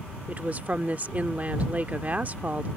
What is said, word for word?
It was from this inland lake of asphalt